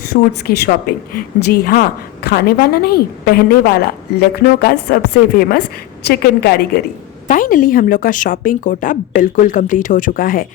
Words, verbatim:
Suits की shopping. जी हाँ, खाने वाला नहीं पहनने वाला, लखनऊ का सबसे फेमस चिकन कारीगरी। फाइनली हम लोग का शॉपिंग कोटा बिल्कुल कंप्लीट हो चुका है।